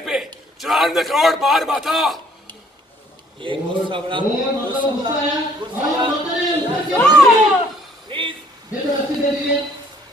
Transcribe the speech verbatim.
पे चांद करोड़ बार माथा ये गुस्सा बड़ा गुस्सा